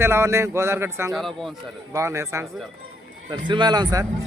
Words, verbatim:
ఎలా ఉన్నాయి గోదావరిగట్టు సాంగ్? బాగున్నాయి సాంగ్స్. సార్ సినిమా ఎలా ఉంది సార్?